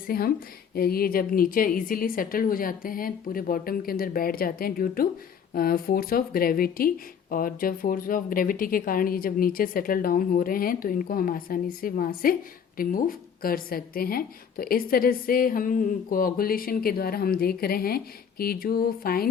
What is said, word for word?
से हम ये जब नीचे इजीली सेटल हो जाते हैं, पूरे बॉटम के अंदर बैठ जाते हैं due to force of gravity. और जब फोर्स ऑफ ग्रेविटी के कारण ये जब नीचे सेटल डाउन हो रहे हैं तो इनको हम आसानी से वहाँ से रिमूव कर सकते हैं। तो इस तरह से हम कोआगुलेशन के द्वारा हम देख रहे हैं कि जो फाइन